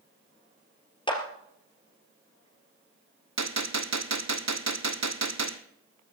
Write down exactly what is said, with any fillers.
(no speech)